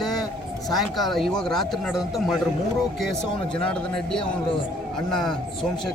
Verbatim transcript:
ಸಾಯಂಕಾಲ ಇವಾಗ ರಾತ್ರಿ ನಡೆದಂಥ ಮರ್ಡರ್ ಮೂರು ಕೇಸು ಅವನು ಜನಾರ್ದನ್ ರೆಡ್ಡಿ ಅವನ ಅಣ್ಣ ಸೋಮಶೇಖರ್